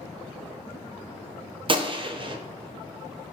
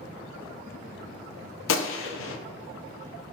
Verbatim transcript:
(no speech)